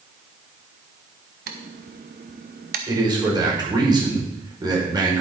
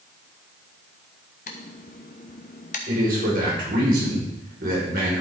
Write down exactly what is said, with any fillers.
It is for that reason that mankind